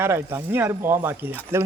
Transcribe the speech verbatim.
ഞായറാഴ്ച ഇനി ആരും പോകാൻ ബാക്കിയില്ല.